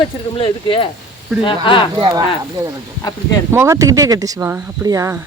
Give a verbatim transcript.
வச்சிருக்கோம்ல எதுக்கு? முகத்துக்கிட்டே கட்டிச்சுவா அப்படியா?